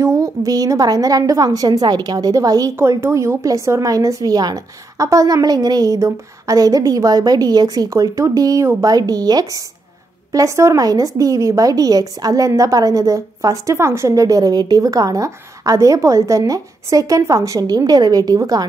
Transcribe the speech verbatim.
U V എന്ന് പറയുന്ന രണ്ട് ഫംഗ്ഷൻസ് ആയിരിക്കാം. അതായത് Y equal to you plus or minus V ആണ്. അപ്പോൾ അത് നമ്മൾ എങ്ങനെ എഴുതും? അതായത് D Y by D X equal to D U by D X plus or minus D V by D X. അതിലെന്താ പറയുന്നത്? ഫസ്റ്റ് ഫംഗ്ഷൻ്റെ ഡെറിവേറ്റീവ് കാണുക, അതേപോലെ തന്നെ സെക്കൻഡ് ഫംഗ്ഷൻ്റെയും ഡെറിവേറ്റീവ് കാണുക.